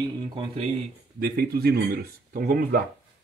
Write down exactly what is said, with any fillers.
encontrei defeitos inúmeros. Então vamos lá.